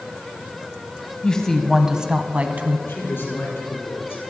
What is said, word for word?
You see, one does not like to impede his way.